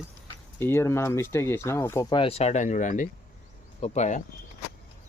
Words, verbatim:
ఈ ఇయర్ మనం మిస్టేక్ చేసినాం. పప్పాయ స్టార్ట్ అయింది చూడండి. పప్పాయ